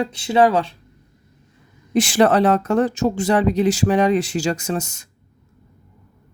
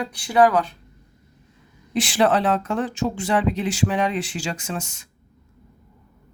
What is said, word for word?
kişiler var. İşle alakalı çok güzel bir gelişmeler yaşayacaksınız.